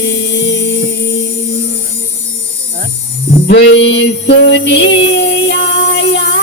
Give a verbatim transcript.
Jai Sonia